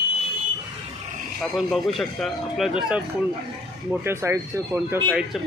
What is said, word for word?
आपण बघू शकता आपल्याला जसं फुल मोठ्या साईजचे कोणत्या साईजचे